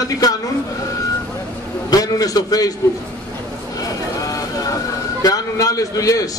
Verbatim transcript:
Τι κάνουν? Μπαίνουνε στο Facebook, κάνουν άλλες δουλειές,